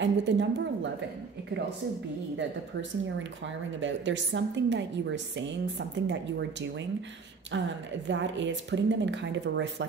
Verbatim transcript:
And with the number eleven, it could also be that the person you're inquiring about, there's something that you are saying, something that you are doing um, that is putting them in kind of a reflection